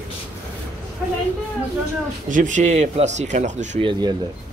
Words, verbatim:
جيب شي بلاستيك ناخذ شويه ديال